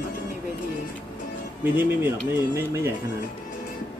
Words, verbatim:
จะมีเวทีปีนี้ไม่มีหรอกไม่ไม่ไม่ใหญ่ขนาดนั้น